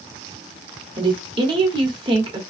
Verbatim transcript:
And if any of you think of